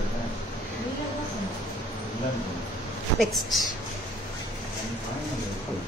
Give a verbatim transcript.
Next.